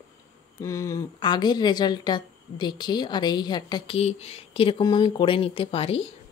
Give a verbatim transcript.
আগের রেজাল্টটা দেখে আর এই হেয়ারটা কি কীরকম আমি করে নিতে পারি